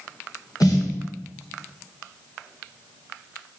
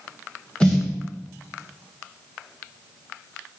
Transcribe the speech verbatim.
(no speech)